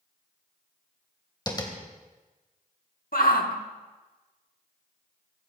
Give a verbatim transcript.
Fuck!